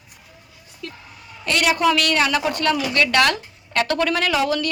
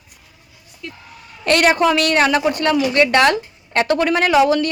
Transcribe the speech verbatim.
এই দেখো আমি রান্না করছিলাম মুগের ডাল, এত পরিমাণে লবণ দিয়ে